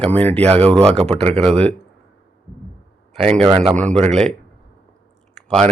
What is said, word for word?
கம்யூனிட்டியாக உருவாக்கப்பட்டிருக்கிறது. தயங்க வேண்டாம் நண்பர்களே.